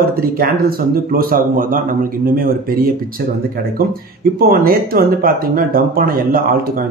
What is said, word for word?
ஒரு three candles வந்து close ஆகும்போது தான் நம்மளுக்கு இன்னுமே ஒரு பெரிய பிக்சர் வந்து கிடைக்கும். இப்போ நேற்று வந்து பார்த்தீங்கன்னா டம்பான எல்லா ஆல்ட் காயின்